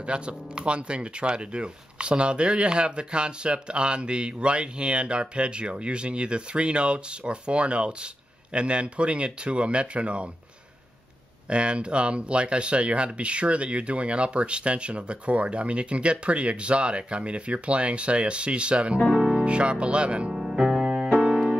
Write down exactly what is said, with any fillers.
That's a fun thing to try to do. So now there you have the concept on the right hand arpeggio, using either three notes or four notes and then putting it to a metronome. And um, like I say, you have to be sure that you're doing an upper extension of the chord. I mean, it can get pretty exotic. I mean, if you're playing, say, a C seven sharp eleven,